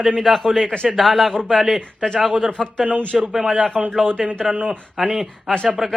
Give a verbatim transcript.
मी दाखवले कसे दहा लाख रुपये आले, त्याच्या अगोदर फक्त नऊशे रुपये माझ्या अकाउंटला होते मित्रांनो. आणि अशा प्रकारे